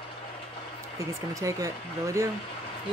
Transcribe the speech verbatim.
I think he's going to take it. I really do.